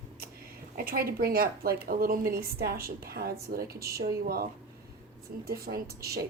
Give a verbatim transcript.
I tried to bring up like a little mini stash of pads so that I could show you all some different shapes.